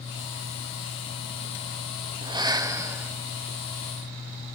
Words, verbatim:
(no speech)